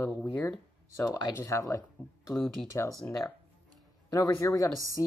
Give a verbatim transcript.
a little weird, so I just have like blue details in there. Then over here we got a C